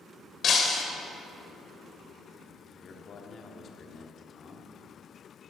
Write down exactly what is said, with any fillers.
You're what now? Whispered Ned to Tom.